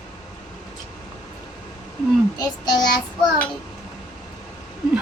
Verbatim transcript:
Mm. It's the last one.